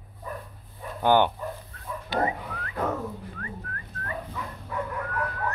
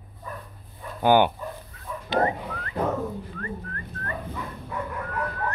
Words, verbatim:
Oh.